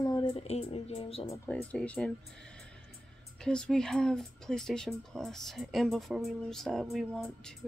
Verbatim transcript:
Downloaded eight new games on the PlayStation because we have PlayStation Plus, and before we lose that, we want to